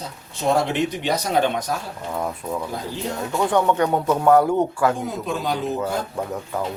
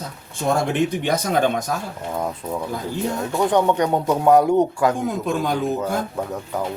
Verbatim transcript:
Suara gede itu biasa nggak ada masalah. Ah, suara gede. Nah, iya. Itu kan sama kayak mempermalukan. Oh, mempermalukan. Pada tahu.